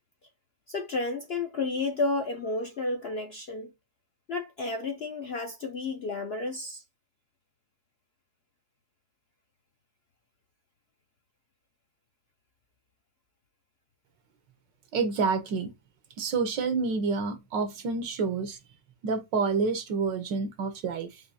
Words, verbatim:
So trends can create a emotional connection. Not everything has to be glamorous. Exactly. Social media often shows the polished version of life.